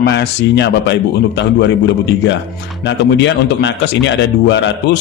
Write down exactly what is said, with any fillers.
Informasinya Bapak Ibu untuk tahun dua ribu dua puluh tiga. Nah, kemudian untuk nakes ini ada dua ratus